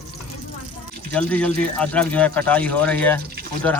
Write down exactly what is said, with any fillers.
जल्दी जल्दी अदरक जो है कटाई हो रही है। उधर